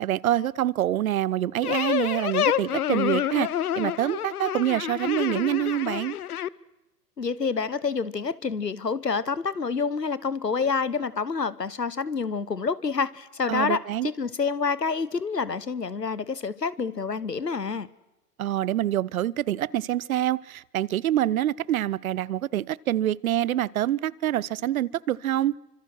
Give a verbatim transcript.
Vậy bạn ơi, có công cụ nào mà dùng a i nè, là những cái tiện ích trình duyệt á ha, để mà tóm tắt á, cũng như là so sánh quan điểm nhanh hơn hông bạn? Vậy thì bạn có thể dùng tiện ích trình duyệt hỗ trợ tóm tắt nội dung hay là công cụ a i để mà tổng hợp và so sánh nhiều nguồn cùng lúc đi ha. Sau Ờ, đó được đó, bạn. chỉ cần xem qua cái ý chính là bạn sẽ nhận ra được cái sự khác biệt về quan điểm à. Ờ, để mình dùng thử cái tiện ích này xem sao. Bạn chỉ cho mình á là cách nào mà cài đặt một cái tiện ích trình duyệt nè, để mà tóm tắt á, rồi so sánh tin tức được hông?